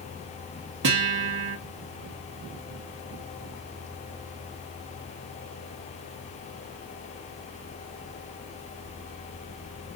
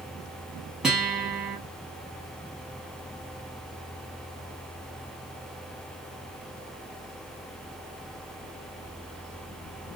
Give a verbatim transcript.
(no speech)